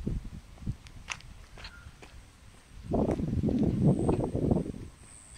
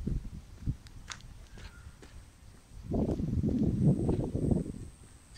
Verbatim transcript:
(no speech)